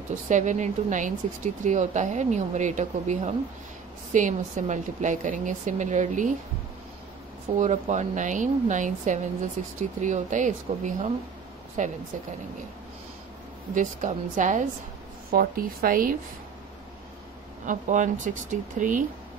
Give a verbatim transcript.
तो seven into nine sixty three होता है। न्यूमरेटर को भी हम सेम उससे मल्टीप्लाई करेंगे। Similarly four upon nine, nine seven से सिक्सटी थ्री होता है, इसको भी हम सेवन से करेंगे। This comes as forty five upon sixty three